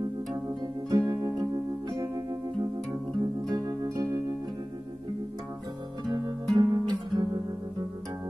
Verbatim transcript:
(no speech)